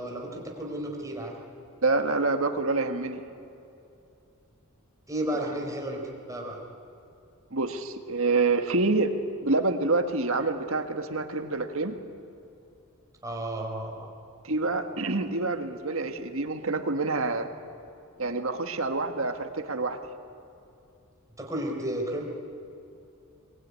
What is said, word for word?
ولا ممكن تاكل منه كتير عادي؟ لا لا لا، باكل ولا يهمني. ايه بقى الحاجات الحلوه اللي بتحبها بقى؟ بص، آه، في بلبن دلوقتي عمل بتاع كده اسمها كريم دولا كريم. اه. دي بقى دي بقى بالنسبه لي عيش، دي ممكن اكل منها، يعني بخش على الواحده افرتكها لوحدي. تاكل كريم؟